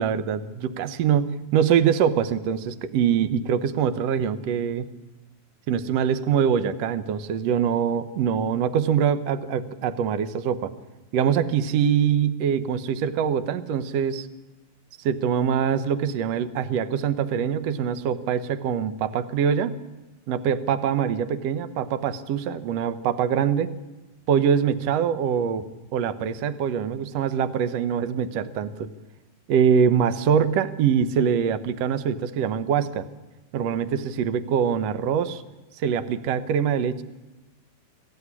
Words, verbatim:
la verdad. Yo casi no, no soy de sopas, entonces, y, y creo que es como otra región que, si no estoy mal, es como de Boyacá, entonces yo no, no, no acostumbro a, a- a tomar esta sopa. Digamos aquí sí, eh, como estoy cerca de Bogotá, entonces se toma más lo que se llama el ajiaco santafereño, que es una sopa hecha con papa criolla, una pe- papa amarilla pequeña, papa pastusa, una papa grande, pollo desmechado o, o la presa de pollo. A mí me gusta más la presa y no desmechar tanto. Eh, mazorca y se le aplica unas hojitas que llaman guasca. Normalmente se sirve con arroz, se le aplica crema de leche.